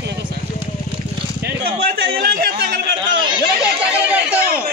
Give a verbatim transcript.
Kapatay, ilang tanggal bertahu.